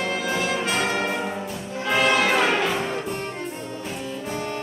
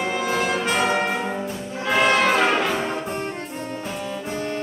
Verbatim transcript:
(no speech)